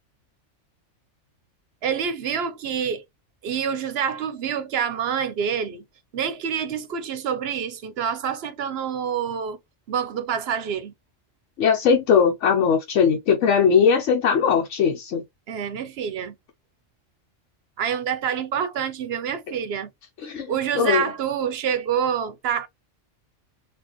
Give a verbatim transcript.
Ele viu que, e o José Arthur viu que a mãe dele nem queria discutir sobre isso, então ela só sentou no banco do passageiro. E aceitou a morte ali, porque para mim é aceitar a morte isso. É, minha filha. Aí um detalhe importante, viu, minha filha? O José Foi. Arthur chegou, tá?